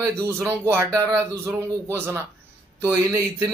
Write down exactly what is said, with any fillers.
दूसरों को हटा रहा, दूसरों को कोसना, तो इन्हें इतनी